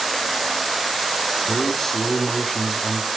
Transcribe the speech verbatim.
Both slow motion and